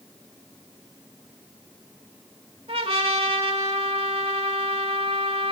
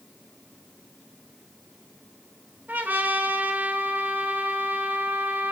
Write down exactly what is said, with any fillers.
(no speech)